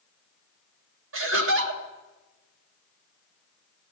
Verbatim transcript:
(no speech)